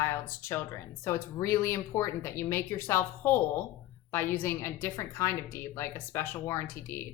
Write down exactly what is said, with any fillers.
child's children. So it's really important that you make yourself whole by using a different kind of deed, like a special warranty deed.